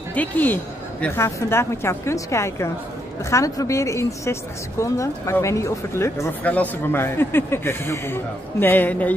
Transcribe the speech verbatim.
Dickie, ja. We gaan vandaag met jou kunst kijken. We gaan het proberen in zestig seconden, maar oh. ik weet niet of het lukt. Ja, maar vrij lastig bij mij. Ik krijg geen heel onderhoud. Nee, nee.